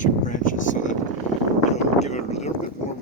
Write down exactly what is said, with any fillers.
two branches so that it'll give it a little bit more